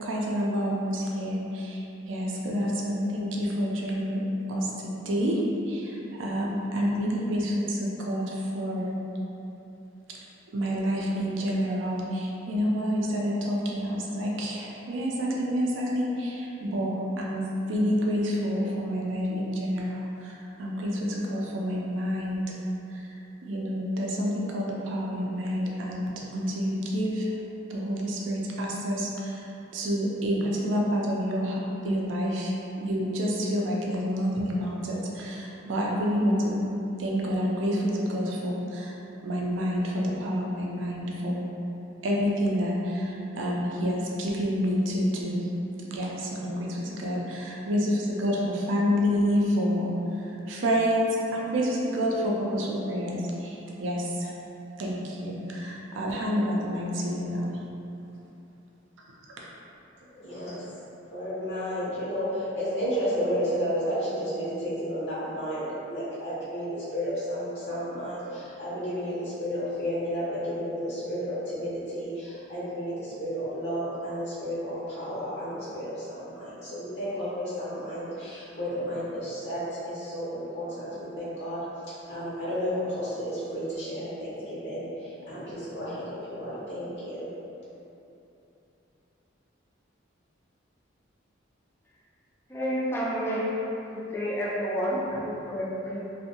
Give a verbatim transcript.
Quite a number of us here. Yes, good afternoon. Thank you for joining us today. Um, I'm really grateful to God for my life in general. You know, when we started talking, I was like, where exactly, where exactly? But I'm really grateful for my life in general. I'm grateful to God for my mind. You know, there's something called the power of your mind, and until you give the Holy Spirit access to a particular part of your your life, you just feel like there's nothing about it. But I really want to thank God. I'm grateful to God for my mind, for the power of my mind, for everything that um He has given me to do. Yeah, so I'm grateful to God. I'm grateful to God for family, for friends. I'm grateful to God for purposeful prayers. Yes, thank you. I'll hand over the mic to you now. Yes, for mind, you know, it's interesting when you said. I was actually just meditating on that mind. Like, I've given you the spirit of sound, sound mind. I haven't given you the spirit of fear, neither have I given you the spirit of timidity. I've given you the spirit of love and the spirit of power and the spirit of sound mind. So we thank God for sound mind. Where the mind is set is so important. We thank God. Um, I don't know if Apostle is free to share her Thanksgiving. Um, please go ahead if you are. Thank you. Hey family, good day everyone. I hope we're doing